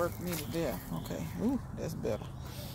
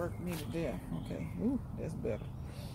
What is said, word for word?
Work needed there. Okay. Ooh, that's better.